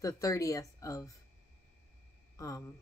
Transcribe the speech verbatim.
the thirtieth of um,